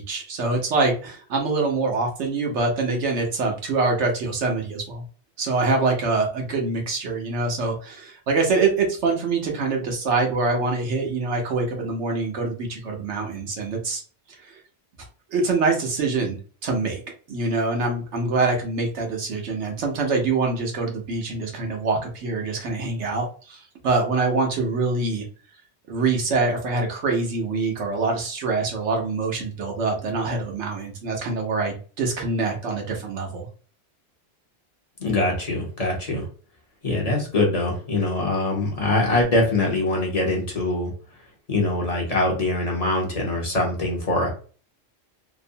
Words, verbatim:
So it's like I'm a little more off than you, but then again, it's a two-hour drive to Yosemite as well. So I have like a, a good mixture, you know. So like I said, it, it's fun for me to kind of decide where I want to hit. You know, I could wake up in the morning and go to the beach or go to the mountains, and it's it's a nice decision to make, you know, and I'm I'm glad I can make that decision. And sometimes I do want to just go to the beach and just kind of walk up here, just kind of hang out. But when I want to really reset, or if I had a crazy week or a lot of stress or a lot of emotions build up, then I'll head to the mountains, and that's kind of where I disconnect on a different level. Got you, got you. Yeah, that's good though. You know, um, I, I definitely want to get into, you know, like out there in a mountain or something for